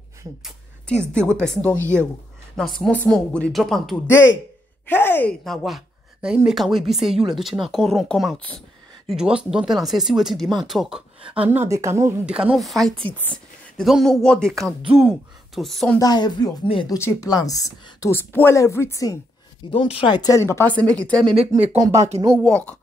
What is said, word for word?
Things they where person don't hear. Now small small go they drop on today. Hey, now what? Now you make a way be say you like don't you come run come out. You just don't tell and say see what the man talk. And now they cannot they cannot fight it. They don't know what they can do to sunder every of me Edochie plans, to spoil everything. You don't try tell him, Papa say make it tell me, make me come back, you no work.